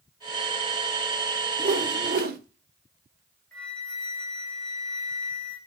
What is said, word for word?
(no speech)